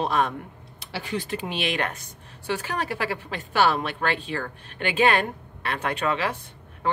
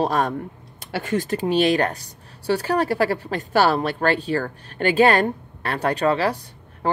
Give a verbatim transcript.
um, acoustic meatus. So it's kind of like if I could put my thumb like right here. And again, anti-tragus.